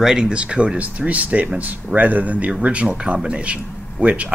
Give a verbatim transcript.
Writing this code as three statements rather than the original combination, which